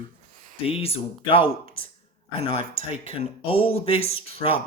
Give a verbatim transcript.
diesel gulped, and I've taken all this trouble